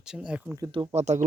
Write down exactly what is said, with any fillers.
এখন কিন্তু পাতাগুলো